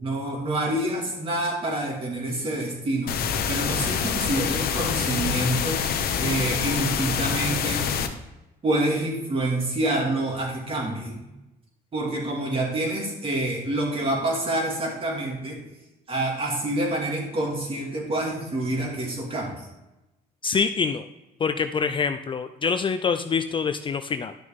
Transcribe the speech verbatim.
No, no harías nada para detener ese destino, pero no sé si el conocimiento eh, infinitamente puedes influenciarlo a que cambie, porque como ya tienes eh, lo que va a pasar exactamente, a, así de manera inconsciente puedas influir a que eso cambie. Sí y no, porque por ejemplo, yo no sé si tú has visto Destino Final.